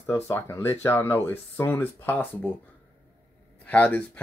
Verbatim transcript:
stuff so I can let y'all know as soon as possible how this